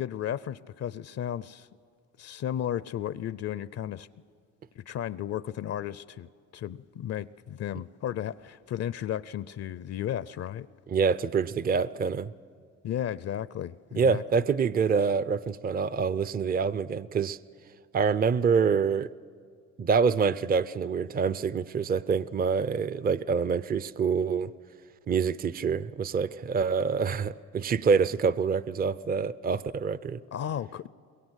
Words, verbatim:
good reference because it sounds similar to what you're doing. You're kind of you're trying to work with an artist to to make them or to ha for the introduction to the U S, right? Yeah, to bridge the gap, kind of. Yeah, exactly. Yeah, exactly. That could be a good uh, reference point. I'll, I'll listen to the album again because I remember that was my introduction to weird time signatures. I think my like elementary school music teacher was like, uh, and she played us a couple records off that off that record. Oh, cool.